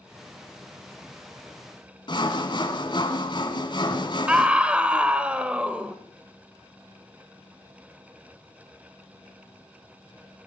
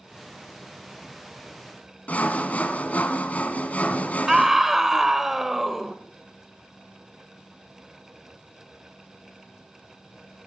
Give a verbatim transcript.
Ow!